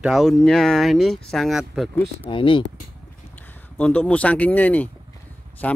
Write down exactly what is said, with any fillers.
daunnya ini sangat bagus. Nah ini untuk musangkingnya ini